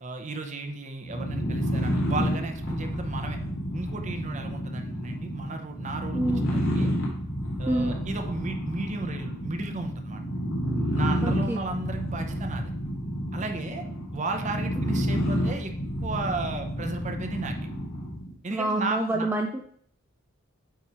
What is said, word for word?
ఆహ్, ఈరోజు ఏంటి ఎవరినైనా కలిసారా? వాళ్ళు గాని ఎక్స్‌ప్లెయిన్ చేయకపోతే మనమే. ఇంకోటి ఏంటో ఎలాగుంటదంటేనండి మన రో నా రోల్‌కొచ్చేసరికి ఆహ్, హ్మ్. ఇదొక మీ మీడియం రైల్ మిడిల్‌గా ఉంటదనమాట. నా అండర్‌లో ఓకే. ఉన్నోళ్ళందరికి బాధ్యత నాది. అలాగే వాళ్ళ టార్గెట్ ఫినిష్ చేయకపోతే ఎక్కువ ప్రెషర్ పడిపోయేది నాకే. ఎందుకంటే నా వామ్మో! నా వాళ్ళు మంచి